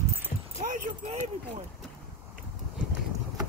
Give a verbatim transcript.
Where's your baby boy?